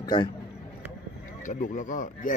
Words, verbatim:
ไก่กระดูกแล้วก็แยก